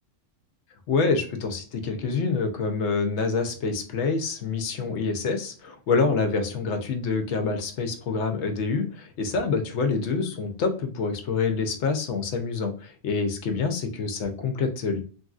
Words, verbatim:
Ouais, je peux t'en citer quelques-unes, heu, comme, heu, NASA Space Place, Mission I S S ou alors la version gratuite de Kerbal Space Program E D U et ça, bah, tu vois, les deux sont top pour explorer l'espace en s'amusant et ce qui est bien, c'est que ça complète